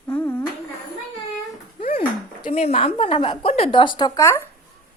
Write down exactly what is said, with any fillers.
তুমি মাম বনাবা কোনটো দহ টকা